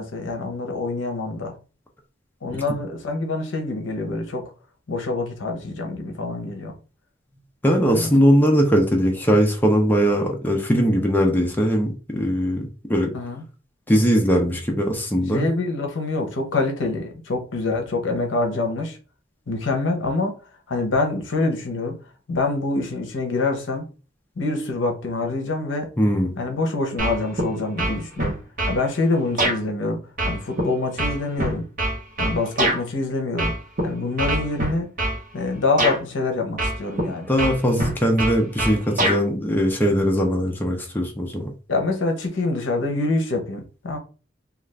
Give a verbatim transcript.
Yani onları oynayamam da. Onlar sanki bana şey gibi geliyor, böyle çok boşa vakit harcayacağım gibi falan geliyor. Yani aslında onlar da kaliteli. Hikayesi falan bayağı yani film gibi neredeyse. Hem e, böyle Aha. dizi izlermiş gibi aslında. Şeye bir lafım yok. Çok kaliteli, çok güzel, çok emek harcanmış. Mükemmel ama hani ben şöyle düşünüyorum. Ben bu işin içine girersem bir sürü vaktimi harcayacağım ve Hmm. yani boşu boşuna harcamış olacağım gibi düşünüyorum. Ya ben şey de bunun için izlemiyorum. Hani futbol maçı izlemiyorum. Hani basket maçı izlemiyorum. Yani bunların yerine e, daha farklı şeyler yapmak istiyorum yani. Daha fazla kendine bir şey katacağın e, şeylere zaman harcamak istiyorsun o zaman. Ya mesela çıkayım dışarıda yürüyüş yapayım. Tamam.